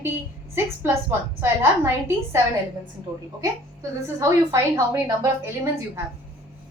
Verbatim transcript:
ninety-six plus one. So I'll have ninety-seven elements in total. Okay. So this is how you find how many number of elements you have.